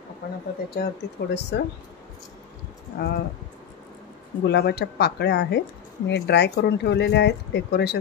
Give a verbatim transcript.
आपण आता त्याच्यावरती थोडंसं गुलाबाच्या पाकळ्या आहेत मी ड्राय करून ठेवलेल्या आहेत डेकोरेशन